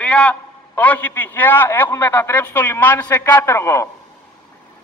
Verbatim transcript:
Όχι τυχαία έχουν μετατρέψει το λιμάνι σε κάτεργο.